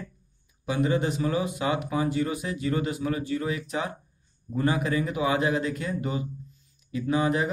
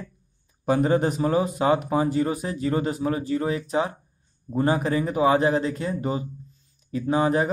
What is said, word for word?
पंद्रह दशमलव सात पाँच जीरो से जीरो दशमलव जीरो एक चार गुना करेंगे तो आ जाएगा, देखिए दो इतना आ जाएगा